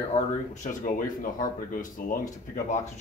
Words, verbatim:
artery, which doesn't go away from the heart, but it goes to the lungs to pick up oxygen.